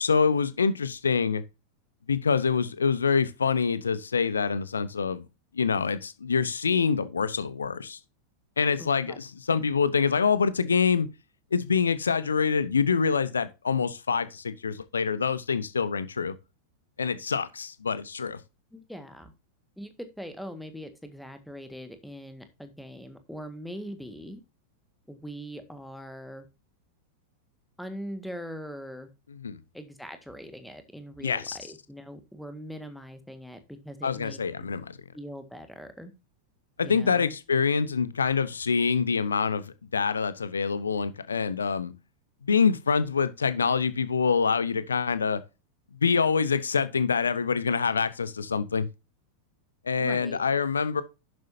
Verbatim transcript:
So it was interesting because it was it was very funny to say that in the sense of, you know, it's you're seeing the worst of the worst. And it's like some people would think it's like, oh, but it's a game. It's being exaggerated. You do realize that almost five to six years later, those things still ring true. And it sucks, but it's true. Yeah. You could say, oh, maybe it's exaggerated in a game, or maybe we are under hmm exaggerating it in real life. Yes. You know, we're minimizing it because I it was going to makes say, yeah, minimizing it. feel better, I you think that know? experience and kind of seeing the amount of data that's available and and um, being friends with technology people will allow you to kind of be always accepting that everybody's going to have access to something. And Right. I remember